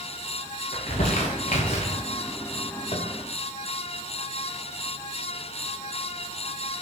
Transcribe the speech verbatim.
(no speech)